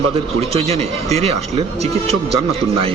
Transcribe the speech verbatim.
পরিচয় জেনে তেরে আসলেন চিকিৎসক জান্নাতুন নাঈম।